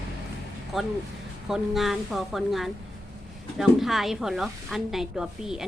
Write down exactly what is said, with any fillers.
คนคนงานพอคนงานลองทายพอเหรออันไหนตัวปีอัน